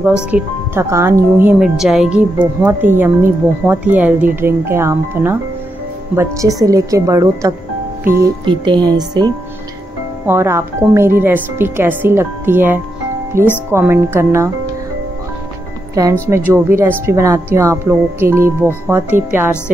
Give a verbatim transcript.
उसकी थकान यूं ही मिट जाएगी। बहुत ही यम्मी, बहुत ही हेल्दी ड्रिंक है आम पन्ना। बच्चे से लेके बड़ों तक पी पीते हैं इसे। और आपको मेरी रेसिपी कैसी लगती है प्लीज़ कमेंट करना। फ्रेंड्स, मैं जो भी रेसिपी बनाती हूँ आप लोगों के लिए बहुत ही प्यार से